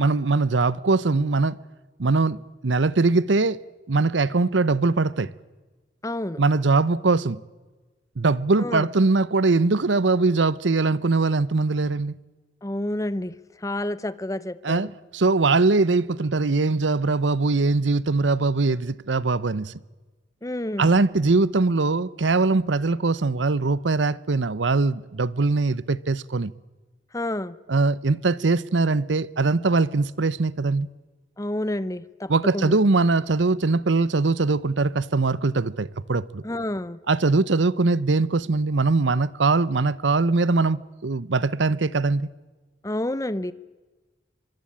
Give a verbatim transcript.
మనం మన జాబ్ కోసం మన మనం నెల తిరిగితే మనకు అకౌంట్‌లో డబ్బులు పడతాయి. అవును. మన జాబ్ కోసం. డబ్బులు ఆ! పడుతున్నా కూడా ఎందుకురా బాబు ఈ జాబ్ చేయాలనుకునే వాళ్ళు ఎంతమంది లేరండి? అవునండి. చాలా చక్కగా ఆ! చెప్పారు. సో, వాళ్ళే ఇదైపోతుంటారు. ఏం జాబ్‌రా బాబు, ఏం జీవితంరా బాబు, ఏదిరా బాబు అనేసి. హ్మ్. అలాంటి జీవితంలో కేవలం ప్రజల కోసం వాళ్ళు రూపాయి రాకపోయినా వాళ్ళు డబ్బుల్ని ఇది పెట్టేసుకొని ఆ! ఆహ్, ఇంత చేస్తున్నారంటే అదంతా వాళ్ళకి ఇన్‌స్పిరేషనే కదండీ! అవునండి. ఒక తప్పకుండా. చదువు మన చదువు చిన్న పిల్లలు చదువు చదువుకుంటారు. కాస్త మార్కులు తగ్గుతాయి అప్పుడప్పుడు. ఆ! ఆ చదువు చదువుకునేది దేనికోసమండి? మనం మన కాల్ మన కాళ్ళ మీద మనం ఆహ్, బతకటానికే కదండీ! అవునండి.